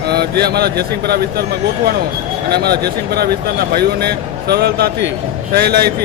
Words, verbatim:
જે અમારા જયસિંહપરા વિસ્તારમાં ગોઠવાનો અને અમારા જયસિંહપરા વિસ્તારના ભાઈઓને સરળતાથી સહેલાઈથી